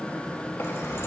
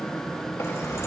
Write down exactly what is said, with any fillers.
(no speech)